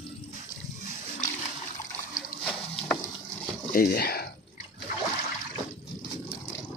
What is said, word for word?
এই যে